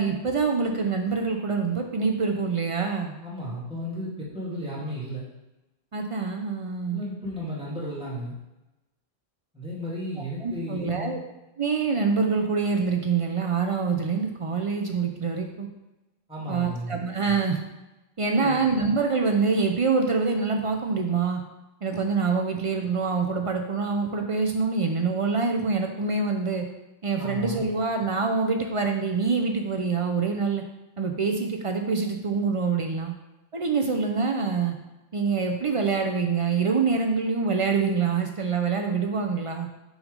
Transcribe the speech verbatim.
இப்பதான் உங்களுக்கு நண்பர்கள் கூட ரொம்ப பிணைப்பு இருக்கும் இல்லையா? ஆமா. அப்போ வந்து பெற்றோர்கள் யாருமே இல்ல. அதான். ஆ. ஃபுல் ஃபுல் நம்ம நண்பர்கள் தாங்க. அதே மாரி எனக்கு எப்பவுமே நண்பர்கள் கூடயே இருந்திருக்கீங்கல்ல ஆறாவதுலேருந்து காலேஜ் முடிக்கிற வரைக்கும். ஆ ஆமாங்க. செம ஆ ஏன்னா இல்ல. நண்பர்கள் வந்து எப்பயோ ஒருத்தர வந்து என்னால பார்க்க முடியுமா? எனக்கு வந்து நான் அவன் வீட்லயே இருக்கணும், அவன் கூட படுக்கணும், அவன் கூட பேசணும்னு என்னென்னவோலாம் இருக்கும் எனக்குமே வந்து. என் ஃப்ரெண்டு ஆமா. சொல்லுவா, "நான் உன் வீட்டுக்கு வரேன்டி, நீ என் வீட்டுக்கு வரியா? ஒரே நாள்ல நம்ம பேசிட்டு, கதை பேசிட்டு தூங்கணும்." அப்படின்லாம். இப்ப நீங்க சொல்லுங்க, நீங்க எப்படி விளையாடுவீங்க? இரவு நேரங்கள்லயும் விளையாடுவீங்களா? ஹாஸ்டல்ல விளையாட விடுவாங்களா?